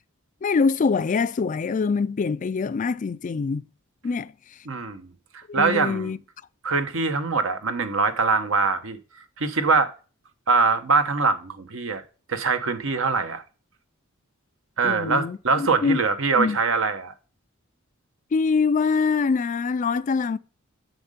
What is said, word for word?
ไม่รู้สวยอะสวยเออมันเปลี่ยนไปเยอะมากจริงๆเนี่ยอืมแล้เลวอย่างยพื้นที่ทั้งหมดอ่ะมันหนึ่งร้อยตารางวาพี่พี่คิดว่าเอ่อบ้านทั้งหลังของพี่อ่ะจะใช้พื้นที่เท่าไหร่อ่ะเออโอ้แล้วแล้วส่วนที่เหลือพี่เอาไปใช้อะไรอ่ะพี่ว่านะร้อยตาราง